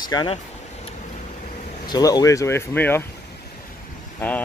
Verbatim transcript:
scanner. It's a little ways away from here.